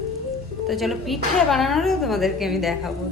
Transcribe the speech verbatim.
তো চলো পিঠে বানানোরও তোমাদেরকে আমি দেখাবো।